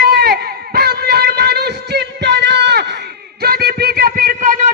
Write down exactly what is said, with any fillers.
বাংলার মানুষ চিন্তা না, যদি বিজেপির কোন